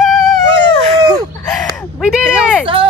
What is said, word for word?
We did it! So